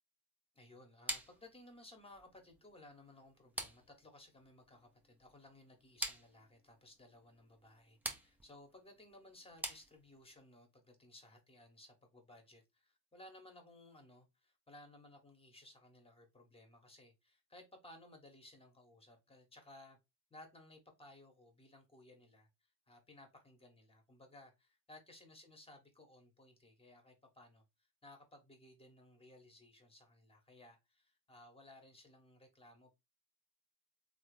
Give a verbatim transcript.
Ayun, ah, pagdating naman sa mga kapatid ko wala naman akong problema, tatlo kasi kami magkakapatid. Ako lang yung nag-iisang lalaki tapos dalawa ng babae. So, pagdating naman sa distribution 'no, pagdating sa hatian, sa pagba-budget, wala naman akong ano, wala naman akong issue sa kanila or problema kasi kahit papaano madali silang kausap ka tsaka lahat ng naipapayo ko bilang kuya nila, ah, pinapakinggan nila. Kumbaga, lahat kasi ng sinasabi ko on point, eh, kaya kahit papaano nakakapagbigay din ng realization sa kanila kaya, ah, wala rin silang reklamo